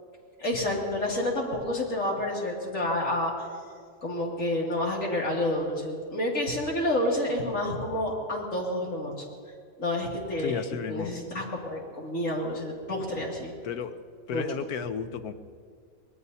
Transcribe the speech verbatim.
Exacto, la cena tampoco se te va a parecer, se te va a, como que no vas a querer algo dulce. Medio que siento que lo dulce es más como antojos nomás. No es que Sí, así te mismo. necesitas comer comida dulce, postre así, Pero, pero es mucho. algo que da gusto.